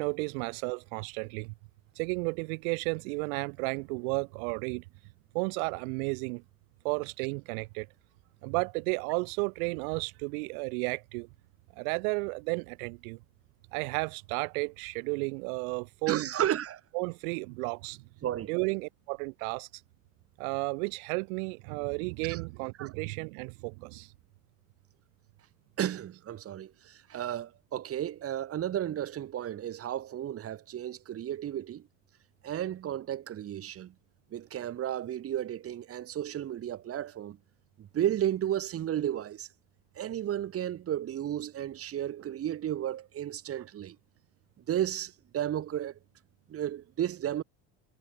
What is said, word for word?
Notice myself constantly. Checking notifications even I am trying to work or read. Phones are amazing for staying connected, but they also train us to be uh, reactive rather than attentive. I have started scheduling uh, phone phone free blocks Sorry. during important tasks, uh, which help me uh, regain concentration and focus. I'm sorry. Uh, okay, uh, another interesting point is how phone have changed creativity and content creation with camera, video editing, and social media platform built into a single device. Anyone can produce and share creative work instantly. This democrat, uh, this